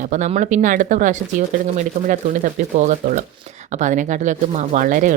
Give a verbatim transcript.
അപ്പോൾ നമ്മൾ പിന്നെ അടുത്ത പ്രാവശ്യം ചീവക്കിഴങ്ങ് മേടിക്കുമ്പോഴേ ആ തുണി തപ്പി പോകത്തുള്ളൂ. അപ്പോൾ അതിനെക്കാട്ടിലൊക്കെ വളരെ